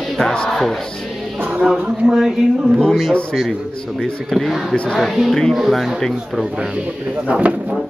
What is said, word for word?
task force, Bhumi Siri. So basically this is a tree planting program.